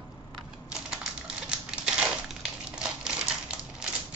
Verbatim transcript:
(no speech)